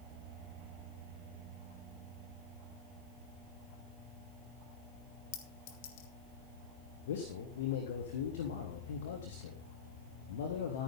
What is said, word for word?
Whistle, we may go through tomorrow in Colchester. Mother of